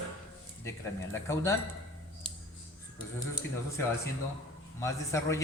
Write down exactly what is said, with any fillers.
de cranear la caudal. El proceso espinoso se va haciendo más desarrollado.